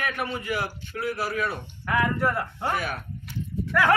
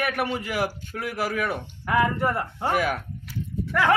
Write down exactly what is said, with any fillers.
એટલે હું પેલું કરું હેડો. હા જો તો.